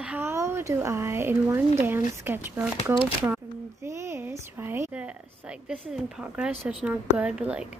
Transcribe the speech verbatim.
How do I, in one dance sketchbook, go from this, right? This, like, this is in progress, so it's not good, but like,